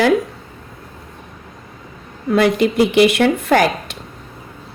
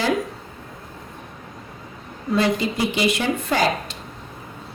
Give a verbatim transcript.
multiplication fact.